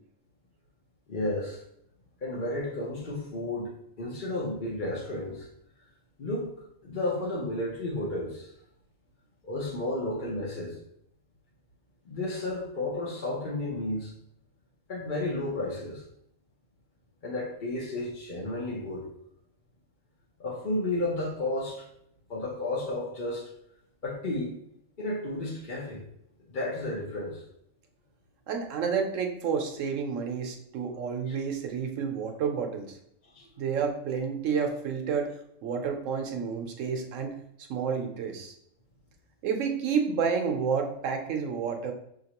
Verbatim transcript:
Yes, and when it comes to food, instead of big restaurants, look the for the military hotels or small local messes. They serve proper South Indian meals at very low prices, and the taste is genuinely good. A full meal of the cost for the cost of just a tea in a tourist cafe. That's the difference. And another trick for saving money is to always refill water bottles. There are plenty of filtered water points in homestays and small eateries. If we keep buying what packaged water,